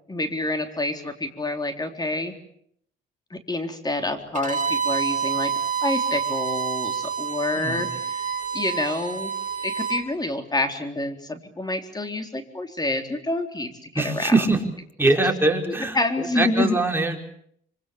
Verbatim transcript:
Maybe you're in a place where people are like, "Okay, instead of cars, people are using, like, bicycles," or, you know, it could be really old-fashioned, and some people might still use, like, horses or donkeys to get around. It it Yeah, just there really depends. that goes on here.